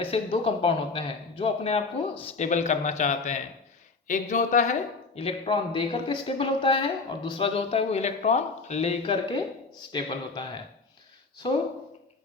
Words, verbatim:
ऐसे दो कंपाउंड होते हैं जो अपने आप को स्टेबल करना चाहते हैं। एक जो होता है इलेक्ट्रॉन दे करके स्टेबल होता है और दूसरा जो होता है वो इलेक्ट्रॉन ले करके स्टेबल होता है। सो so,